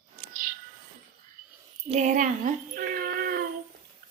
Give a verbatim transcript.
లేరా